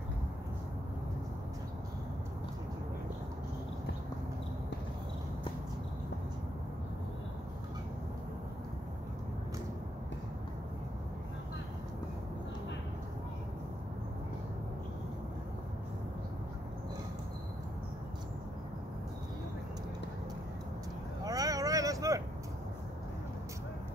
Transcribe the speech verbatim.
All right, all right, let's do it.